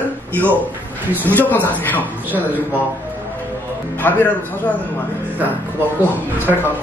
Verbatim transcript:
이거 무조건 사세요. 시원해 지금 뭐 밥이라도 사줘야 되는 거 아니야? 일단 고맙고 잘 갖고